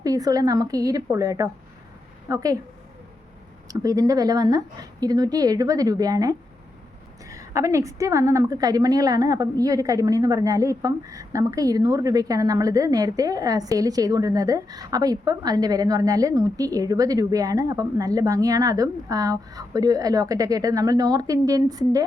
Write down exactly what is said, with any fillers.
പീസുകളെ നമുക്ക് ഇരിപ്പുള്ളൂ കേട്ടോ. ഓക്കെ, അപ്പോൾ ഇതിൻ്റെ വില വന്ന് ഇരുന്നൂറ്റി എഴുപത് രൂപയാണ്. അപ്പം നെക്സ്റ്റ് വന്ന് നമുക്ക് കരിമണികളാണ്. അപ്പം ഈ ഒരു കരിമണി എന്ന് പറഞ്ഞാൽ ഇപ്പം നമുക്ക് ഇരുന്നൂറ് രൂപയ്ക്കാണ് നമ്മളിത് നേരത്തെ സെയിൽ ചെയ്തുകൊണ്ടിരുന്നത്. അപ്പോൾ ഇപ്പം അതിൻ്റെ വില എന്ന് പറഞ്ഞാൽ നൂറ്റി എഴുപത് രൂപയാണ്. അപ്പം നല്ല ഭംഗിയാണ്. അതും ഒരു ലോക്കറ്റൊക്കെ ഇട്ട് നമ്മൾ നോർത്ത് ഇന്ത്യൻസിൻ്റെ